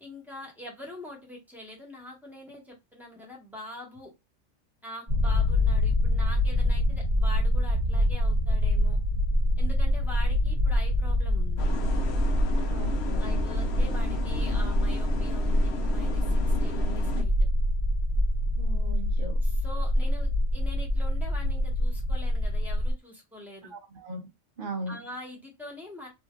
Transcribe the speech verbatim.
ఇంకా ఎవరు మోటివేట్ చేయలేదు. నాకు నేనే చెప్తున్నాను గదా! బాబు నాకు బాబున్నాడు. ఇప్పుడు నాకేదన్నా అయితే వాడు గూడా అట్లాగే అవుతాడేమో. ఎందుకంటే వాడికి ఇప్పుడు ఐ ప్రాబ్లమ్ ఉంది. అయితే వాడికి ఆహ్, మయోపియా ఉంది. మైనస్ సిక్స్టీ ఉంది సైట్. అయ్యో! సో, నేను నేను ఇట్లా ఉండేవాడిని ఇంకా చూసుకోలేను గదా! ఎవరు చూసుకోలేరు. అవునవును. అవును. ఆ ఇదితోనే మ